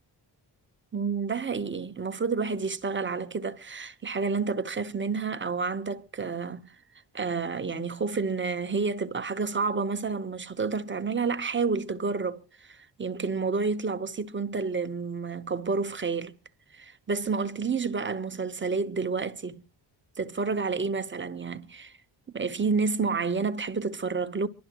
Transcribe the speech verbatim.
مم، ده حقيقي، المفروض الواحد يشتغل على كده. الحاجة اللي انت بتخاف منها او عندك آه، آه، يعني خوف ان هي تبقى حاجة صعبة مثلا مش هتقدر تعملها، لا حاول تجرب. يمكن الموضوع يطلع بسيط وانت اللي مكبره في خيالك. بس ما قلتليش بقى المسلسلات دلوقتي تتفرج على ايه مثلا يعني؟ في ناس معينة بتحب تتفرج له؟